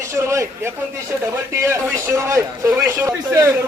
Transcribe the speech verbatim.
रुपये एकोणतीसशे double T सव्वीसशे रुपये सव्वीसशे रुपये